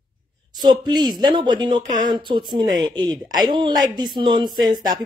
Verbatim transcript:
So please, let nobody know can touch me na aid. I don't like this nonsense that people